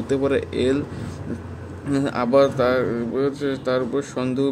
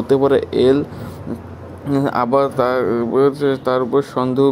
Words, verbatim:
হতে পারে এল, আবার তার তার উপর সন্দেহ